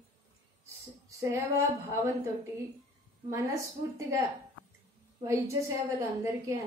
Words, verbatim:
సేవా భావంతో మనస్ఫూర్తిగా వైద్య సేవలు అందరికీ